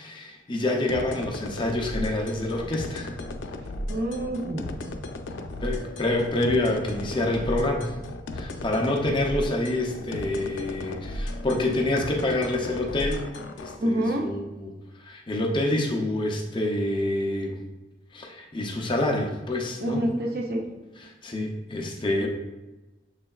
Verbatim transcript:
Y ya llegaban a los ensayos generales de la orquesta, pre pre previo a que iniciara el programa, para no tenerlos ahí, este, porque tenías que pagarles el hotel, este, uh-huh. su, el hotel y su, este, y su salario, pues, ¿no? Uh-huh, sí, sí. Sí, este,